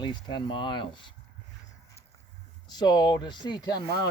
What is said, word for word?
at least ten miles. So to see ten miles,